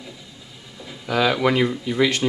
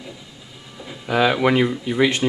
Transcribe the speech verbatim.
uh, when you, you reach new